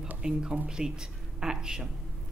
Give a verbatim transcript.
incomplete action.